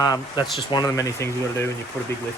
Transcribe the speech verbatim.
Um, that's just one of the many things you got to do when you put a big lift